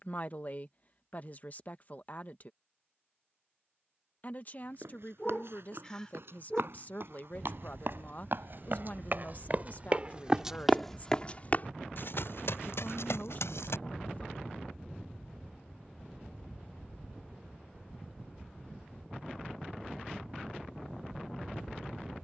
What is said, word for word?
talked mightily, but his respectful attitude, and a chance to reprove or discomfit his absurdly rich brother-in-law was one of his most satisfactory diversions. It's only motionless.